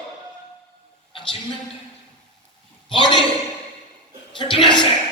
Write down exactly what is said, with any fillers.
Achievement है, body fitness है।